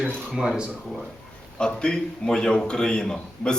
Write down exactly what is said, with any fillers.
в хмарі заховає. А ти, моя Україно, без